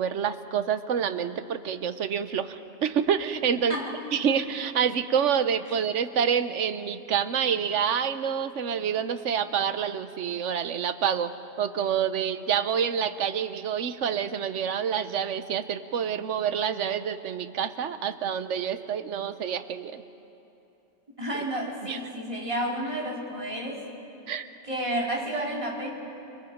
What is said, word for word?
ver las cosas con la mente porque yo soy bien floja. Entonces, así como de poder estar en, en mi cama y diga, ay, no, se me olvidó, no sé, apagar la luz y órale, la apago. O como de, ya voy en la calle y digo, híjole, se me olvidaron las llaves y hacer poder mover las llaves desde mi casa hasta donde yo estoy, no, sería genial. Ay, no, sí, sí, sería uno de los poderes que de verdad sí valen la pena.